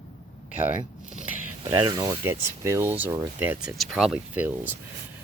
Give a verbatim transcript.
Okay? But I don't know if that's Phil's or if that's, it's probably Phil's.